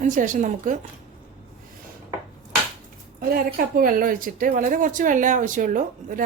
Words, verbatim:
അതിനുശേഷം നമുക്ക് ഒരു അര കപ്പ് വെള്ളം ഒഴിച്ചിട്ട്, വളരെ കുറച്ച് വെള്ളം ആവശ്യമുള്ളൂ, ഒരു